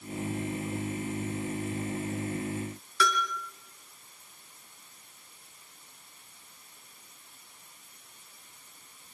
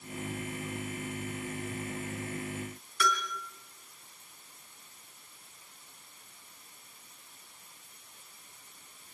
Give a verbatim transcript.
(no speech)